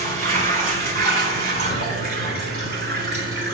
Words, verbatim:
(no speech)